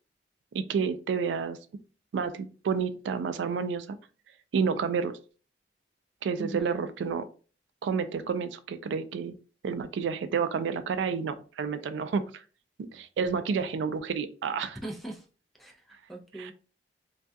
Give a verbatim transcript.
y que te veas más bonita, más armoniosa y no cambiarlos, que ese es el error que uno comete al comienzo, que cree que el maquillaje te va a cambiar la cara y no, realmente no. Es maquillaje, no brujería. Ah, Ok.